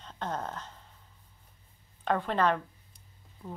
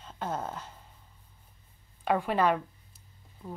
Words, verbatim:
uh, or when I